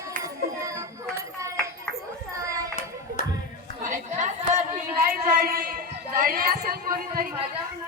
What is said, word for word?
जाळी जाळी असेल कोणीतरी